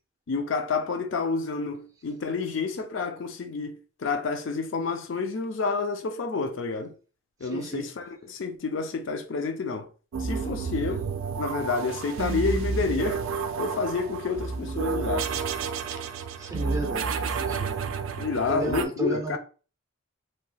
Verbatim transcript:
E o Catar pode estar usando inteligência para conseguir tratar essas informações e usá-las a seu favor, tá ligado? Eu sim, não sei sim. se faz muito sentido aceitar esse presente, não. Se fosse eu, na verdade, aceitaria e venderia, eu fazia com que outras pessoas usassem. Sim, verdade. E lá, loucura, cara.